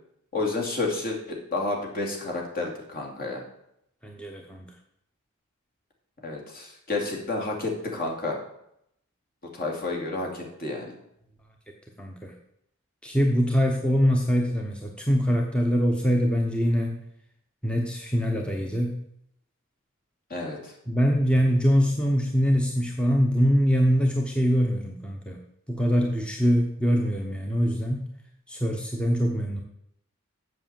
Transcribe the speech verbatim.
O yüzden Cersei daha bir best karakterdir kanka ya. Bence de kanka. Evet. Gerçekten hak etti kanka. Bu tayfaya göre hak etti yani. Hak etti kanka. Ki bu tayfa olmasaydı da mesela tüm karakterler olsaydı bence yine net final adayıydı. Evet. Ben yani Jon Snow'muş, Daenerys'miş falan bunun yanında çok şey görmüyorum kanka. Bu kadar güçlü görmüyorum yani o yüzden Cersei'den çok memnunum.